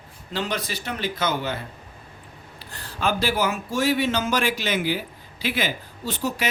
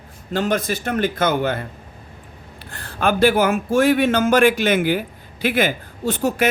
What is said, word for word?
Number system लिखा हुआ है। अब देखो हम कोई भी नंबर एक लेंगे, ठीक है, उसको